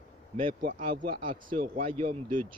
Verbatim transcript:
Mais pour avoir accès au royaume de Dieu,